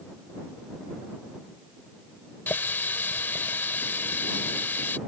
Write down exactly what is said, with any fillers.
(no speech)